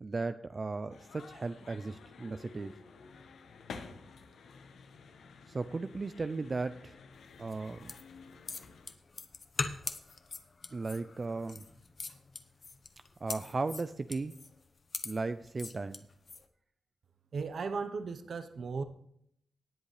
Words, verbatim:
that uh, such help exist in the cities. So could you please tell me that uh, like uh, uh, how does city life save time? Hey, I want to discuss more